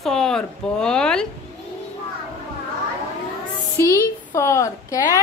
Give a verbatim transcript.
for ball. C for cat.